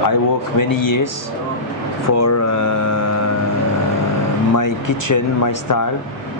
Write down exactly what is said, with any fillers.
I work many years for uh, my kitchen, my style.